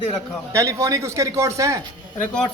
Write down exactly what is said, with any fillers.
दे रखा हूँ। टेलीफोनिक उसके रिकॉर्ड्स हैं, रिकॉर्ड